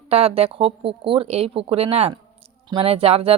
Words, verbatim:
একটা দেখো পুকুর, এই পুকুরে না মানে যার যার